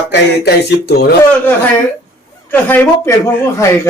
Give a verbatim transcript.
ไก่ไก่สิบตัวเนาะเออก็ให้ก็ให้บ่เปลี่ยนคนก็ให้